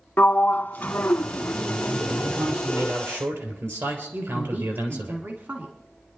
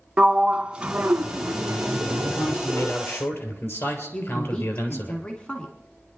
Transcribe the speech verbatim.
Laid out a short and concise account of the events of every fight.